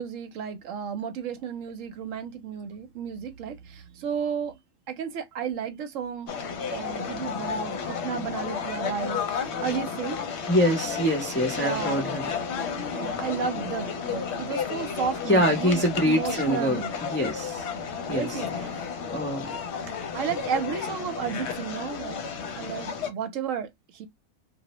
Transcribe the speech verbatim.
music like uh, motivational music, romantic music music like. So I can say I like the song uh, it is like Apna Bana Le by Ajit Singh. Yes, yes, yes, I've heard him. Yeah, I loved the like, it was so soft Yeah, music, he's a so great singer. emotional. Yes, Yes, yes. yes. Uh, I like every song of Arjit Singh, no? Like, I like whatever he